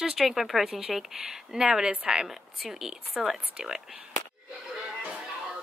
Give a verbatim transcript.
just drank my protein shake. Now it is time to eat, so let's do it.